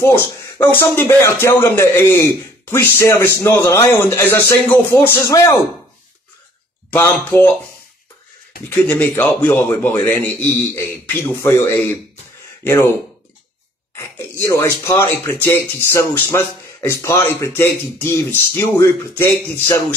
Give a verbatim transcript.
force. Well, somebody better tell them that uh, Police Service Northern Ireland is a single force as well. Bampot. You couldn't make it up. We all went, well, any uh, paedophile, uh, you know, you know, his party protected Cyril Smith. His party protected David Steele, who protected Cyril